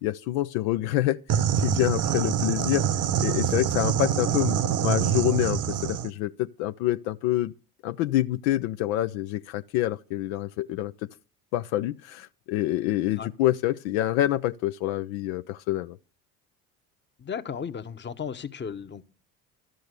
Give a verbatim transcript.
il y a souvent ce regret qui vient après le plaisir et et c'est vrai que ça impacte un peu ma journée un peu. C'est-à-dire que je vais peut-être un peu être un peu un peu dégoûté de me dire: «Voilà, j'ai j'ai craqué alors qu'il aurait fait il aurait peut-être pas fallu» et et et Ouais. du coup, ouais, c'est vrai que c'est il y a un réel impact, ouais, sur la vie, heu, personnelle, ouais. D'accord, oui, bah, donc j'entends aussi que l donc